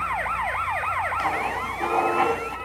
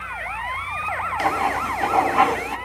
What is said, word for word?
(no speech)